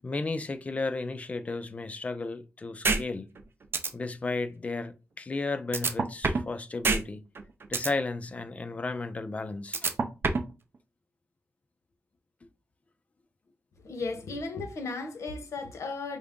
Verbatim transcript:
Many secular initiatives may struggle to scale despite their clear benefits for stability, resilience, and environmental balance. Yes, even the finance is such a